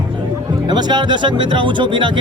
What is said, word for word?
નમસ્કાર દર્શક મિત્ર, હું છું પિનાકી.